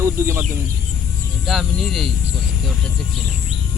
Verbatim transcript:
উদ্যোগের মাধ্যমে? এটা আমি নিজেই করছি, ওটা দেখছি না।